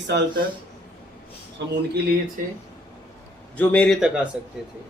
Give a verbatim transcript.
साल तक हम उनके लिए थे जो मेरे तक आ सकते थे।